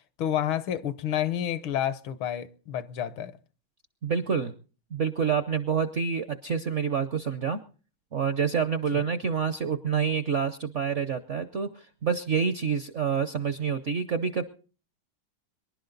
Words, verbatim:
तो वहां से उठना ही एक लास्ट उपाय बच जाता है। बिल्कुल। बिल्कुल, आपने बहुत ही अच्छे से मेरी बात को समझा। और जैसे आपने बोला ना ठीक है। कि वहाँ से उठना ही एक लास्ट उपाय रह जाता है, तो बस यही चीज़ अ, समझनी होती है कि कभी कभी